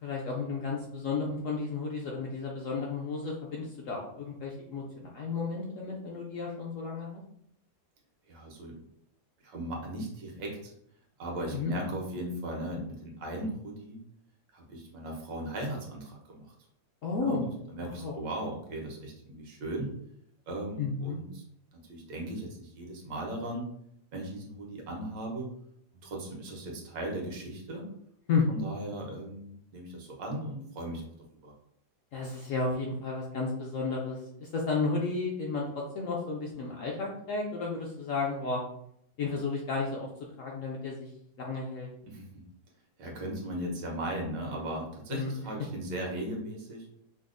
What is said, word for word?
Vielleicht auch mit 'nem ganz besonderen von diesen Hoodies oder mit dieser besonderen Hose. Verbindest du da auch irgendwelche emotionalen Momente damit, wenn du die ja schon so lange hast? Ja, so ja, ma nicht direkt, aber ich Mhm. merke auf jeden Fall, ne, mit dem einen Hoodie habe ich meiner Frau 'n Heiratsantrag gemacht. Ja, Oh, und da merke ich so: wow. „Wow, okay, das ist echt irgendwie schön.“ Ähm, Mhm. und natürlich denke ich jetzt nicht jedes Mal daran, wenn ich diesen Hoodie anhabe. Und trotzdem ist das jetzt Teil der Geschichte. Von daher, ähm, nehme ich das so an und freue mich auch darüber. Ja, es ist ja auf jeden Fall was ganz Besonderes. Ist das dann 'n Hoodie, den man trotzdem noch so 'n bisschen im Alltag trägt oder würdest du sagen: „Boah, den versuche ich gar nicht so oft zu tragen, damit der sich lange hält?“ Ja, könnte man jetzt ja meinen, ne? Aber tatsächlich Mhm. trage ich den sehr regelmäßig.